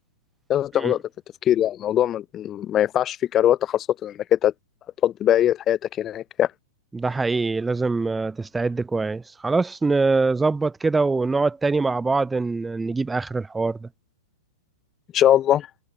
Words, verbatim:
لازم تاخد امم. وقتك في التفكير، يعني الموضوع ما, ما ينفعش فيه كروته، خاصة انك انت هتقضي بقية حياتك هناك يعني. ده حقيقي، لازم آه، تستعد كويس. خلاص نظبط كده ونقعد تاني مع بعض، ن- نجيب آخر الحوار ده. ان شاء الله.